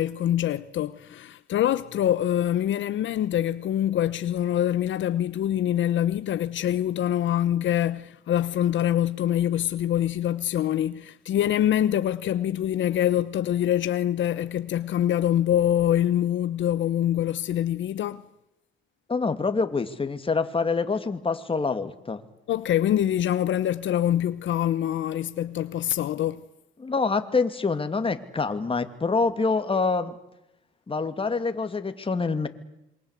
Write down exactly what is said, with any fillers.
il concetto. Tra l'altro eh, mi viene in mente che comunque ci sono determinate abitudini nella vita che ci aiutano anche ad affrontare molto meglio questo tipo di situazioni. Ti viene in mente qualche abitudine che hai adottato di recente e che ti ha cambiato un po' il mood o comunque lo stile di vita? No, no, proprio questo, iniziare a fare le cose un passo alla volta. Ok, quindi diciamo prendertela con più calma rispetto al passato. No, attenzione, non è calma, è proprio eh, valutare le cose che c'ho nel me.